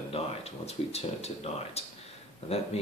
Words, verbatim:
at night, once we turn to night. And that means